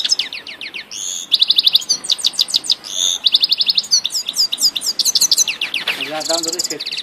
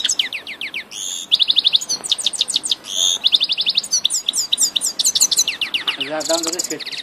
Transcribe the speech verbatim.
Ya, dándole que